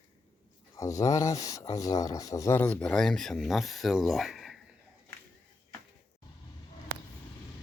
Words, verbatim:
А зараз, а зараз, а зараз збираємося на село.